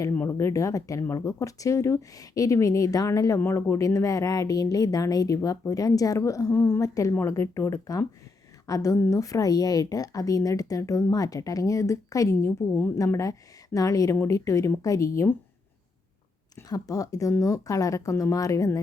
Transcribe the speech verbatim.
വറ്റൽമുളക് ഇടുക. വറ്റൽമുളക് കുറച്ച് ഒരു എരിവിന്, ഇതാണല്ലോ മുളക് പൊടിയൊന്നും വേറെ ആഡ് ചെയ്യുന്നില്ല, ഇതാണ് എരിവ്. അപ്പോൾ ഒരു അഞ്ചാറ് വറ്റൽമുളക് ഇട്ട് കൊടുക്കാം. അതൊന്ന് ഫ്രൈ ആയിട്ട് അതിൽ നിന്ന് എടുത്തിട്ട് ഒന്ന് മാറ്റട്ടെ, അല്ലെങ്കിൽ ഇത് കരിഞ്ഞു പോവും. നമ്മുടെ നാളികേരം കൂടി ഇട്ട് വരുമ്പോൾ കരിയും. അപ്പോൾ ഇതൊന്ന് കളറൊക്കെ ഒന്ന് മാറി വന്നിട്ട്